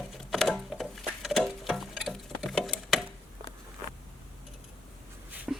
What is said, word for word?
(no speech)